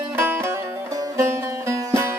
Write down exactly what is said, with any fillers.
(no speech)